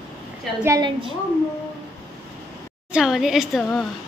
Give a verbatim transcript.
Challenge छ भने यस्तो हो।